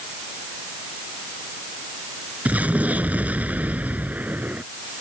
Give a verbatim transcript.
(no speech)